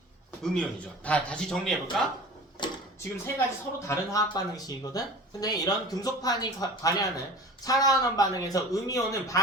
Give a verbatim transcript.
음이온이죠. 다, 다시 정리해볼까? 지금 세 가지 서로 다른 화학 반응식이거든? 근데 이런 금속판이 관여하는 산화환원 반응에서 음이온은